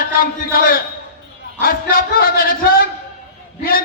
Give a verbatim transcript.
ক্রান্তিকালে আজকে আপনারা দেখেছেন